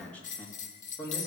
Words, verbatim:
From this